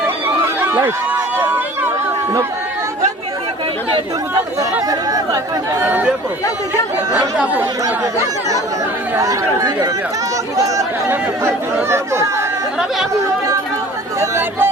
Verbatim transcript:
Lars. Ano? Marami ako.